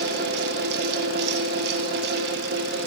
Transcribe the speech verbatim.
(no speech)